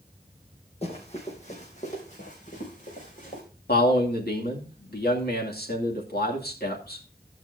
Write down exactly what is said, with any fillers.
Following the demon, the young man ascended a flight of steps